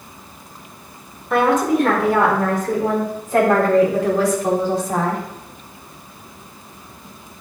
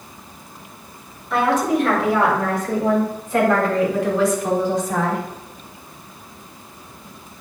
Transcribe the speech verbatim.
I ought to be happy, oughtn't I, sweet one? Said Marguerite with a wistful little sigh.